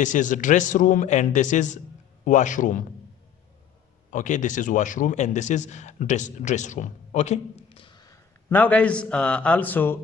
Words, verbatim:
This is dress room and this is washroom. Okay, this is washroom and this is dress dress room. Okay. Now guys, uh, also